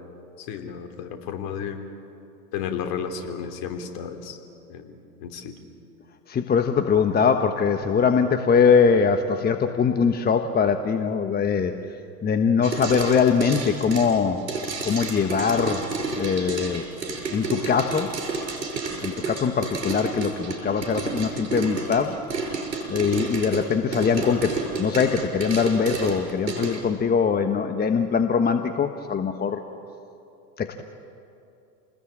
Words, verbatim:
Sí, la verdadera forma de tener las relaciones y amistades en, en sí. Sí, por eso te preguntaba, porque seguramente fue hasta cierto punto un shock para ti, ¿no? De, de no saber realmente cómo, cómo llevar, eh, en tu caso, en tu caso en particular, que lo que buscabas era una simple amistad, eh, y, y de repente salían con que, no sé, que te querían dar un beso o querían salir contigo en- ya en un plan romántico, pues a lo mejor te,